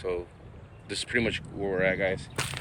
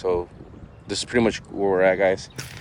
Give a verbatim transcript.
So this is pretty much where we're at, guys.